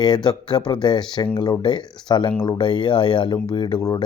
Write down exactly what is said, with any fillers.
ഏതൊക്കെ പ്രദേശങ്ങളുടെ സ്ഥലങ്ങളുടെ ആയാലും വീടുകളുടെ